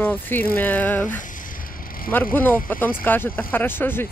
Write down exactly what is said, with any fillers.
В фильме Моргунов потом скажет: а хорошо жить